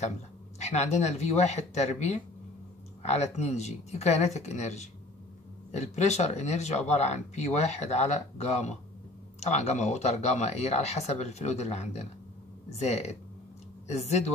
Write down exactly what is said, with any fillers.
كاملة. احنا عندنا ال في واحد تربيع على اتنين جي، دي كايناتيك انرجي. البريشر انرجي عبارة عن بي واحد على جاما، طبعا جاما ووتر جاما اير على حسب الفلويد اللي عندنا، زائد الزد